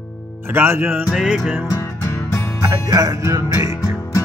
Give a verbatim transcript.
I got Jamaican, I got Jamaican.